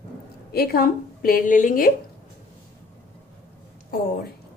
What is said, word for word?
एक हम प्लेट ले लेंगे और